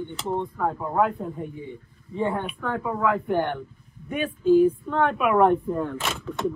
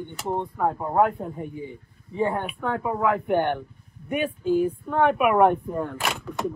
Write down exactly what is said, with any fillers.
देखो sniper rifle है, ये ये है sniper rifle, this is sniper rifle.